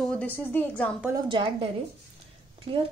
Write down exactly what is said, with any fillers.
So this is the example of Jack Derry. Clear?